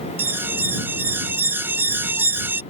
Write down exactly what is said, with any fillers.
(no speech)